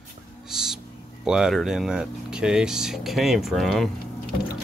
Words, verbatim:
splattered in that case came from.